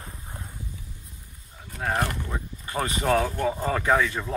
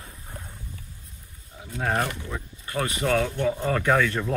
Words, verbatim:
And now we're close to our, what, our gauge of light.